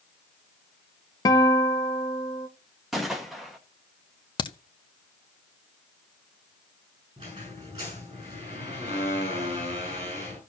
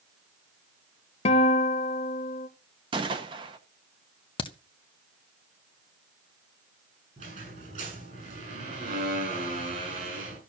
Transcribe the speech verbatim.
(no speech)